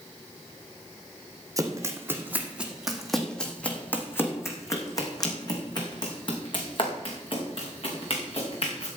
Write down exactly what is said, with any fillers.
(no speech)